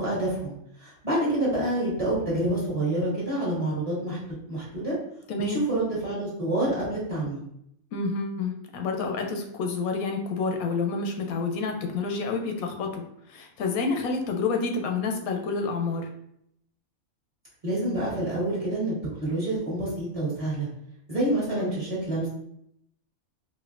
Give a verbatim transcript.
وأهدافهم. بعد كده بقى يبدأوا بتجربة صغيرة كده على معروضات محدود محدودة تمام. ويشوفوا رد فعل الزوار قبل التعميم. اهم. برضه أوقات الك الزوار يعني الكبار أو اللي هم مش متعودين على التكنولوجيا أوي بيتلخبطوا، فإزاي نخلّي التجربة دي تبقى مناسبة لكل الأعمار؟ لازم بقى في الأول كده إن التكنولوجيا تكون بسيطة وسهلة، زي مثلا شاشات لمس